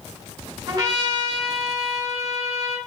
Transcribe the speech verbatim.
(no speech)